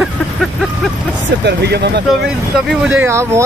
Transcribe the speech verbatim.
तभी तभी मुझे यहाँ बहुत